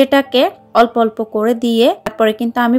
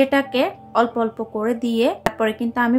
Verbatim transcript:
এটাকে অল্প অল্প করে দিয়ে তারপরে কিন্তু আমি